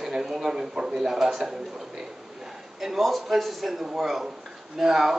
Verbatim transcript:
En el mundo no importe la raza, no importe nada. In most places in the world now,